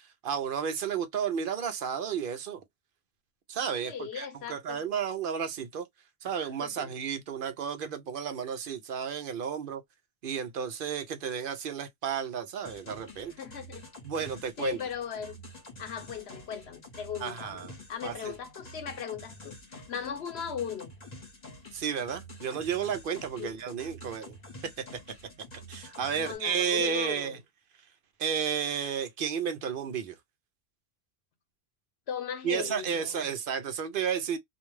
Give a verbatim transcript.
A uno a veces le gusta dormir abrazado y eso, ¿sabes? Porque Sí, nunca cae exacto. más un abracito, ¿sabes? Un masajito, una cosa que te pongan la mano así, ¿sabes? En el hombro y entonces que te den así en la espalda, ¿sabes? De repente. Bueno, te Sí, cuento. pero bueno. Ajá, cuéntame, cuéntame. Pregúntame. Ajá. Ah, ¿me Así. preguntas tú? Sí, me preguntas tú. Vamos uno a uno. Sí, ¿verdad? Yo no llevo la cuenta porque Sí. ya ni comer. A ver, No, no, uno. eh, eh, ¿quién inventó el bombillo? Thomas Y esa, esa, Edison. exacto, eso te iba a decir.